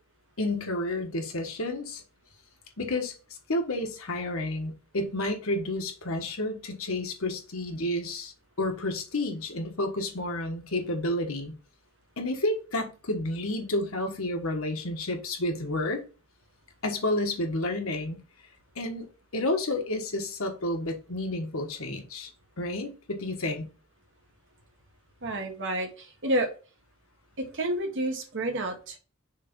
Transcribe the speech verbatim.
in career decisions? Because skill-based hiring, it might reduce pressure to chase prestigious or prestige and focus more on capability. And I think that could lead to healthier relationships with work as well as with learning. And it also is a subtle but meaningful change, right? What do you think? Right, right. You know, it can reduce burnout